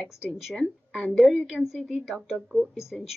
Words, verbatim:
extension, and there you can see the DuckDuckGo Essentials.